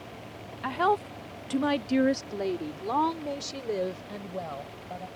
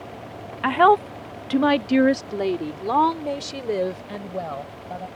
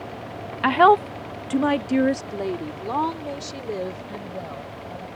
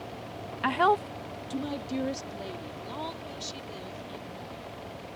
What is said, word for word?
A health to my dearest lady, long may she live and well.